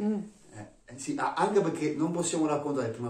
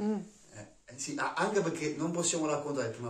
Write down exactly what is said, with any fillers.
Mm. Eh, sì, anche perché non possiamo raccontare prima